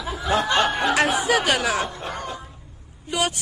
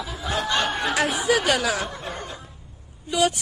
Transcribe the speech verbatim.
عزیز دلم لطف